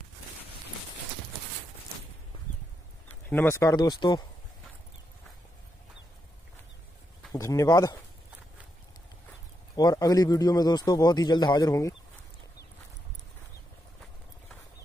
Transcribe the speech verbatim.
नमस्कार दोस्तों, धन्यवाद। और अगली वीडियो में दोस्तों बहुत ही जल्द हाजिर होंगे।